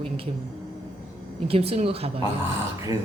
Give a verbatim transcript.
인캠 인캠 쓰는 거 가봐요. 아, 그래.